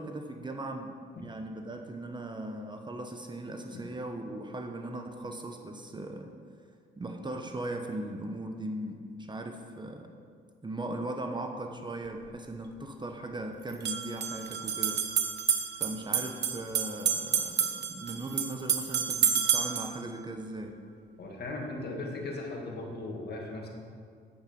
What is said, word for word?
كده في الجامعة يعني بدأت إن أنا أخلص السنين الأساسية وحابب إن أنا أتخصص، بس آه، محتار شوية في الأمور دي. مش عارف، آه، الم- الوضع معقد شوية بحيث إنك تختار حاجة تكمل فيها حياتك وكده. فمش عارف، آه، من وجهة نظرك مثلا أنت بتتعامل مع حاجة زي كده إزاي؟ هو فعلا كنت قابلت كذا حد برضه واقع في نفس